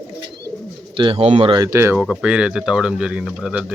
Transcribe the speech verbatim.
అయితే హోమర్ అయితే ఒక పేరు అయితే తవ్వడం జరిగింది బ్రదర్.